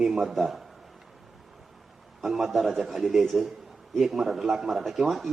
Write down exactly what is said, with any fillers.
मी मतदार आणि मतदाराच्या खाली लिहायचं एक मराठा लाख मराठा किंवा